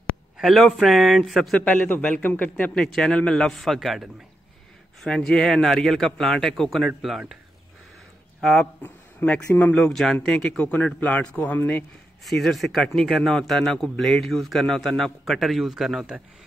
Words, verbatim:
Hello friends, सबसे पहले तो वेलकम करते हैं अपने चैनल में लव फॉर गार्डन में। फ्रेंड्स, ये है नारियल का प्लांट है, कोकोनट प्लांट। आप मैक्सिमम लोग जानते हैं कि कोकोनट प्लांट्स को हमने सीजर से कट नहीं करना होता, ना कोई ब्लेड यूज़ करना होता, ना कोई कटर यूज़ करना होता है।